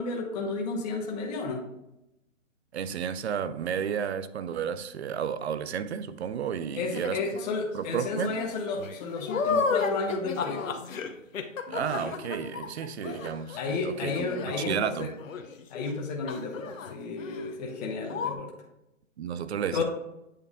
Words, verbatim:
Cuando digo enseñanza media, ¿o no? Enseñanza media es cuando eras eh, ado- adolescente, supongo, y, y Ese, eras eh, son, pro- enseñanza profe. media son los, son los últimos cuatro Uh, años de los estudio. últimos. Ah, ok, eh, sí, sí, digamos. Ahí, Ok, ahí, como ahí bachillerato. empecé. Ahí empecé con el deporte. Sí, es genial el deporte. Nosotros le decimos Todo,